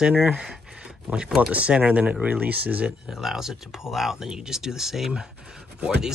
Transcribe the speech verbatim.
center. Once you pull out the center, then it releases it. It allows it to pull out. And then you just do the same for these